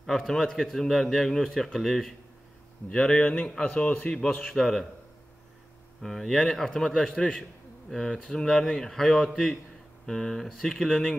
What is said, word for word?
Avtomatika tizimlarini diagnostika qilish jarayonning asosiy bosqichlari. Ya'ni avtomatlashtirish tizimlarining hayotiy siklining